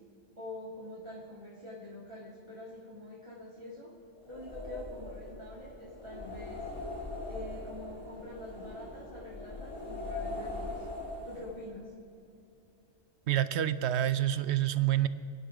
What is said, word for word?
o como tal comercial de locales, pero así como de casas y eso, lo único que veo como rentable es tal vez eh, como comprarlas baratas, arreglarlas y mirar el reembolso. ¿Tú qué opinas? Mira que ahorita eso es, eso es un buen negocio.